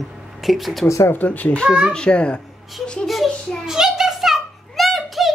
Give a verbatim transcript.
keeps it to herself, doesn't she? She doesn't share. She, she doesn't share. She